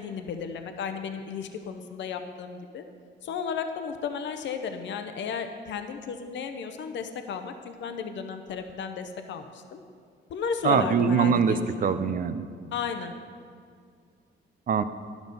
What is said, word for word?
belirlemek. Aynı benim ilişki konusunda yaptığım gibi. Son olarak da muhtemelen şey derim, yani eğer kendin çözümleyemiyorsan destek almak. Çünkü ben de bir dönem terapiden destek almıştım. Bunları Ha, bir söylerdim uzmandan herhalde diye destek düşünüyorum. aldın yani. Aynen. Ha.